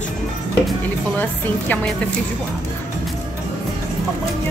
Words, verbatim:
Ele falou assim que amanhã tem feijoada. Amanhã.